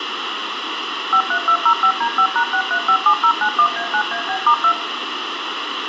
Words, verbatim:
(no speech)